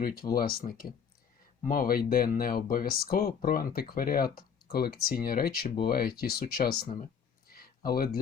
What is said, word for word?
власники. Мова йде не обов'язково про антикваріат, колекційні речі бувають і сучасними. Але для